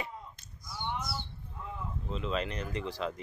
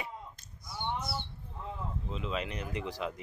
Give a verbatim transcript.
गोलू भाई ने जल्दी घुसा दी।